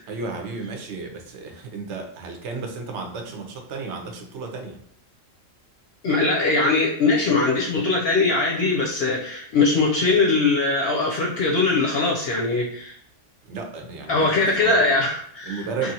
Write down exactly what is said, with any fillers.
ايوه يا حبيبي ماشي، بس انت هلكان، بس انت ما عندكش ماتشات تانية، ما عندكش بطولة تانية. ما لا يعني ماشي، ما عنديش بطولة تانية عادي، بس مش ماتشين ال- او افريقيا دول اللي خلاص يعني. لا يعني هو كده كده يعني. المدرب